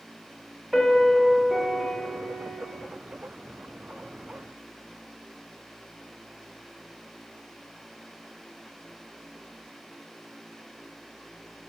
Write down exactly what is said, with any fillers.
(no speech)